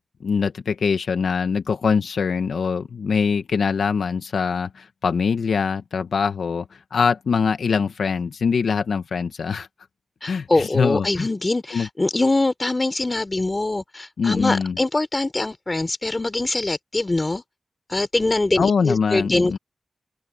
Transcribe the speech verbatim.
Notification na nagko-concern o may kinalaman sa pamilya, trabaho at mga ilang friends, hindi lahat ng friends, ah. Oo, So, ayun din. mag Hmm, yung tama yung sinabi mo. Ah, ma Mm. importante ang friends pero maging selective 'no? Ah, tignan din Oo i-filter naman, din mm.